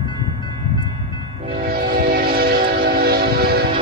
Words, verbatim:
(no speech)